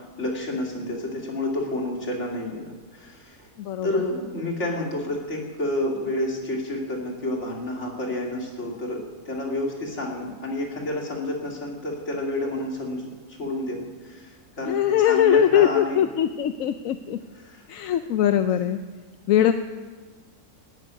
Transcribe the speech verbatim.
लक्ष नसेल त्याचं त्याच्यामुळे तो फोन उचलला नाहीये ना. तर बरोबर. मी काय म्हणतो प्रत्येक अ, वेळेस चिड-चिड करणं किंवा भांडणं हा पर्याय नसतो. तर त्याला व्यवस्थित सांगणं आणि एखाद्याला समजत नसेल तर त्याला वेडं म्हणून समजून सोडून देणं. कारण की चांगल्यातला आणि बरोबर आहे. वेड